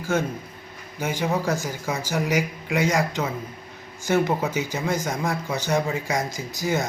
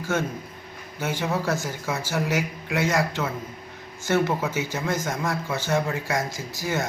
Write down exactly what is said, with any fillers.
ขึ้นโดยเฉพาะเกษตรกรชั้นเล็กและยากจนซึ่งปกติจะไม่สามารถขอใช้บริการสินเชื่อ